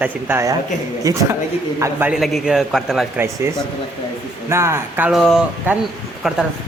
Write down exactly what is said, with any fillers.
cinta ya. Oke, okay, kita balik lagi, balik lagi ke quarter life crisis. Quarter life crisis. Nah, kalau kan quarter